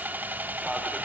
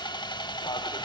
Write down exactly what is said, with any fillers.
Positive.